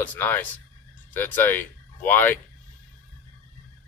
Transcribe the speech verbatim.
That's nice. That's a white